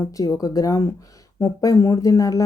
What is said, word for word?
వచ్చి ఒక గ్రాము ముప్పై మూడు దినార్ల